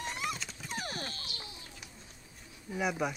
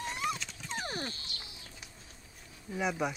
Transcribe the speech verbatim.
Là-bas.